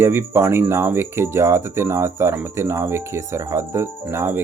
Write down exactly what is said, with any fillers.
ਵੀ ਪਾਣੀ ਨਾ ਵੇਖੇ ਜਾਤ ਤੇ ਨਾ ਧਰਮ ਤੇ ਨਾ ਵੇਖੇ ਸਰਹੱਦ, ਨਾ